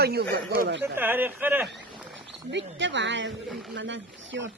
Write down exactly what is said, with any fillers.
Bitti bari. Bana все.